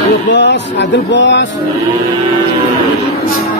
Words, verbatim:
Bos, adil bos.